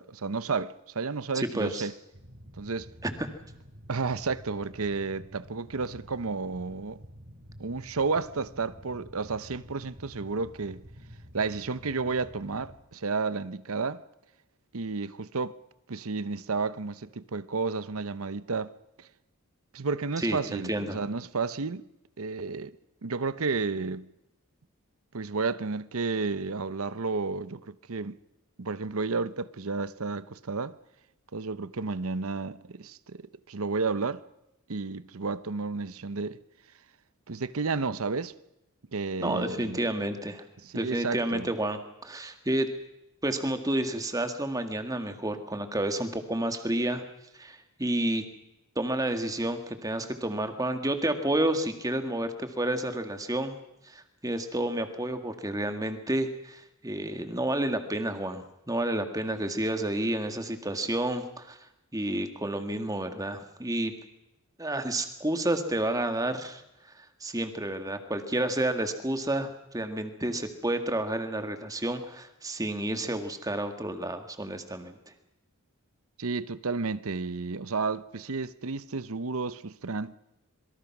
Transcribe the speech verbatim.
o sea, no sabe, o sea, ella no sabe Sí, que yo pues. sé. Entonces, ah, exacto, porque tampoco quiero hacer como un show hasta estar por, o sea, cien por ciento seguro que la decisión que yo voy a tomar sea la indicada. Y justo, pues sí, necesitaba como este tipo de cosas, una llamadita, pues porque no es Sí, te fácil, o entiendo. sea, no es fácil. Eh, yo creo que pues voy a tener que hablarlo, yo creo que, por ejemplo, ella ahorita pues ya está acostada, entonces yo creo que mañana este, pues lo voy a hablar y pues voy a tomar una decisión de, pues de que ella no, ¿sabes? No, Que definitivamente, sí, definitivamente, exacto. Juan. Eh, pues como tú dices, hazlo mañana mejor, con la cabeza un poco más fría y toma la decisión que tengas que tomar, Juan. Yo te apoyo si quieres moverte fuera de esa relación. Tienes todo mi apoyo porque realmente eh, no vale la pena, Juan. No vale la pena que sigas ahí en esa situación y con lo mismo, ¿verdad? Y ah, excusas te van a dar siempre, ¿verdad? Cualquiera sea la excusa, realmente se puede trabajar en la relación sin irse a buscar a otros lados, honestamente. Sí, totalmente. Y, o sea, pues sí, es triste, es duro, es frustrante.